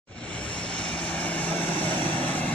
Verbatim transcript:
(no speech)